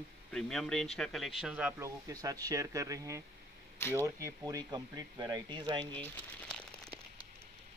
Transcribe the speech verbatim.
Premium range का collections आप लोगों के साथ शेयर कर रहे हैं। प्योर की पूरी कंप्लीट वैरायटीज आएंगी।